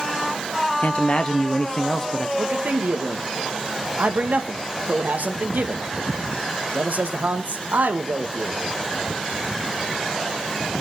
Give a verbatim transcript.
Can't imagine you anything else but a what thing do you bring? I bring nothing, but would have something given. Zelda says to Hans, I will go with you.